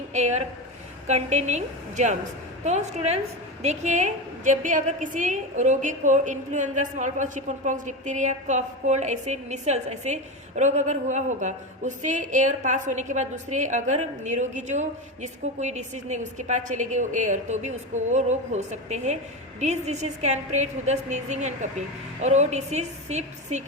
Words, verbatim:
Air containing germs. तो students देखिए, जब भी अगर किसी रोगी को influenza, small pox, chicken pox, diphtheria, कफ, कोल्ड, ऐसे मिसल्स ऐसे रोग अगर हुआ होगा, उससे एयर पास होने के बाद दूसरे अगर निरोगी जो जिसको कोई डिसीज नहीं उसके पास चले गए एयर, तो भी उसको वो रोग हो सकते हैं। This disease can spread through the sneezing and cupping, और वो डिसीज सिर्फ